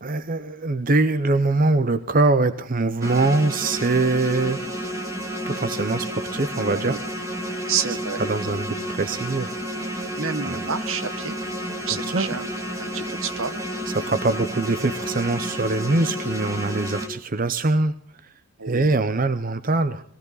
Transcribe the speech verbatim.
Heu, dès le moment où le corps est en mouvement, c'est potentiellement sportif, on va dire. C'est vrai. Pas dans un but précis, Même une heu marche à pied, bien c'est sûr. déjà un petit peu de sport. Ça fera pas beaucoup d'effet forcément sur les muscles, mais on a les articulations et Oui. on a le mental.